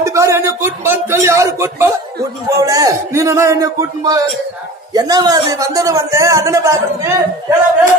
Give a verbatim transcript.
பேரு என்ன கூட்டு சொல்லி யாரு கூட்டு கூட்டு போகல நீ என்ன என்ன கூட்டு என்ன வந்தது வந்த அதனை பாக்குறதுக்கு